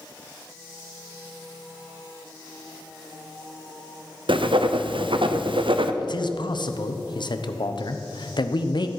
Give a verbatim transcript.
It is possible, he said to Walter, that we may